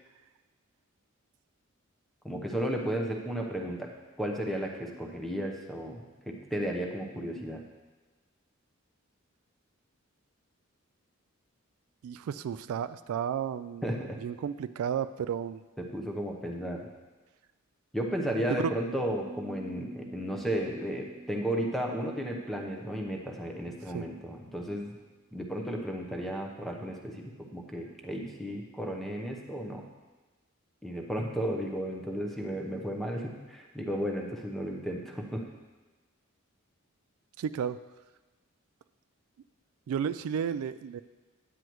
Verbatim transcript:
Como que solo le puedes hacer una pregunta, ¿cuál sería la que escogerías o que te daría como curiosidad? Hijo, eso está, está mm, bien complicada, pero Se puso como a pensar. Yo pensaría yo de creo, pronto como en, en, no sé, de- tengo ahorita, uno tiene planes, ¿no? Y metas a- en este sí. momento. Entonces, de pronto le preguntaría por algo en específico, como que, hey, ¿sí coroné en esto o no? Y de pronto digo, entonces si me, me fue mal, digo, bueno, entonces no lo intento. Sí, claro. Yo le, sí le, le, le